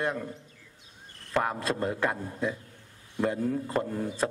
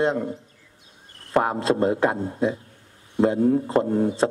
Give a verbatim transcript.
เรื่องความเสมอกันเนี่ยเหมือนคนส